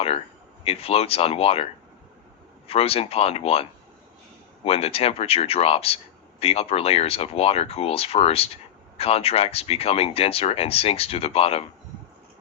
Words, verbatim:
water, it floats on water. Frozen pond one. When the temperature drops, the upper layers of water cools first, contracts becoming denser and sinks to the bottom.